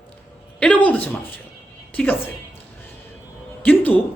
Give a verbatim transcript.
এটা বলতেছে মানুষের, ঠিক আছে। কিন্তু